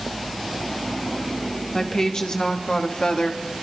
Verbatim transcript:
My page has not got a feather.